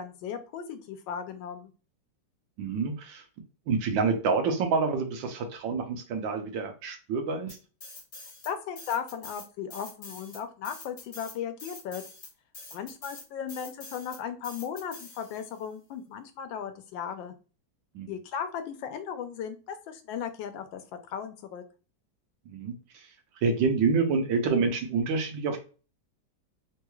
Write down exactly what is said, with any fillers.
sehr positiv wahrgenommen. Mhm. Und wie lange dauert das normalerweise, bis das Vertrauen nach dem Skandal wieder spürbar ist? Das hängt davon ab, wie offen und auch nachvollziehbar reagiert wird. Manchmal spüren Menschen schon nach ein paar Monaten Verbesserung und manchmal dauert es Jahre. Mhm. Je klarer die Veränderungen sind, desto schneller kehrt auch das Vertrauen zurück. Mhm. Reagieren jüngere und ältere Menschen unterschiedlich auf